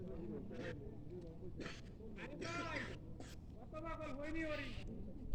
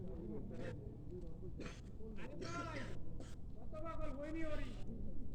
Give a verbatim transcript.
Ani